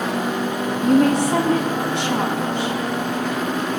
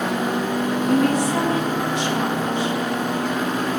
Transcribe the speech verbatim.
You may send it to charge.